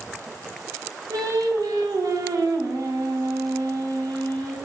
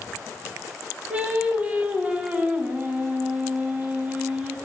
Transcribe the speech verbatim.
(no speech)